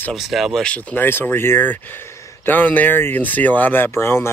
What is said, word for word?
stuff established. It's nice over here. Down in there, you can see a lot of that brown.